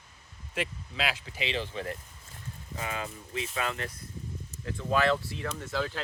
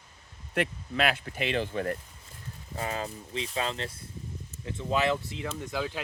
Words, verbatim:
thick mashed potatoes with it. Um, we found this. It's a wild sedum. This other type